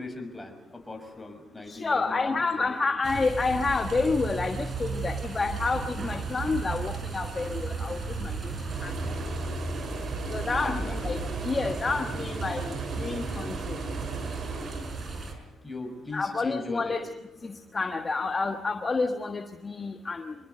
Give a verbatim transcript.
Generation plan apart from Sure, Nightingale I and have, I, ha- I, I have very well. I just told you that if I have, if my plans are working out very well, I'll put my dreams to manifest. So that's been like, yes, that's been my dream country. you please I've always enjoy wanted life. to visit Canada. I, I, I've always wanted to be an